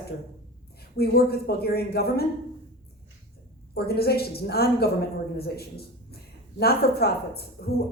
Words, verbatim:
sector. We work with Bulgarian government organizations, non-government organizations, not-for-profits, who